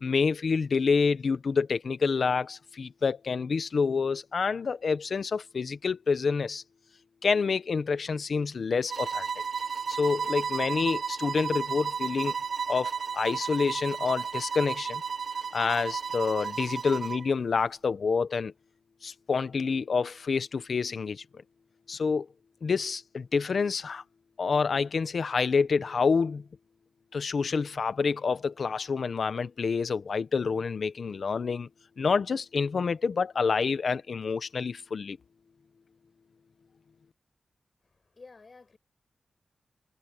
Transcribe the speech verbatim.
may feel delayed due to the technical lags, feedback can be slower, and the absence of physical presence can make interaction seems less authentic. So like many student report feeling of isolation or disconnection as the digital medium lacks the worth and spontaneity of face to face engagement. So this difference, or I can say highlighted how the social fabric of the classroom environment plays a vital role in making learning not just informative but alive and emotionally fully. Yeah, I agree.